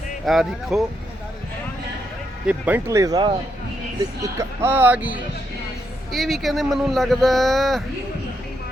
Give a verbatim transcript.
ਆ ਦੇਖੋ ਇਹ ਬੈਂਟਲੇਜ਼ ਆ ਤੇ ਇੱਕ ਆ ਆ ਗਈ। ਇਹ ਵੀ ਕਹਿੰਦੇ ਮੈਨੂੰ ਲੱਗਦਾ